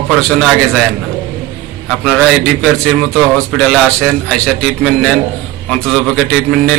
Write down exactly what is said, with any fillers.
অপারেশনে আগে যায় না। আপনারা এই ডিপিআরসির মতো হসপিটালে আসেন, আইসা ট্রিটমেন্ট নেন, অন্ততপক্ষে ট্রিটমেন্ট নিলে